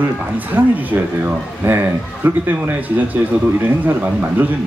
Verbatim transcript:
많이 사랑해 주셔야 돼요. 네, 그렇기 때문에 지자체에서도 이런 행사를 많이 만들어주는